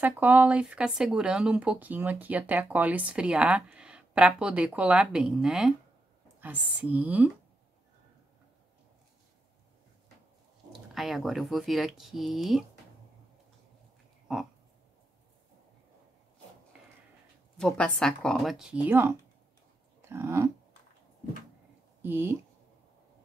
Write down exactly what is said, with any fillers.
sacola e ficar segurando um pouquinho aqui até a cola esfriar para poder colar bem, né? Assim. Aí, agora eu vou vir aqui, ó. Vou passar a cola aqui, ó, tá? E